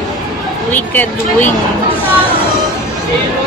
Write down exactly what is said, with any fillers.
Wicked Wings.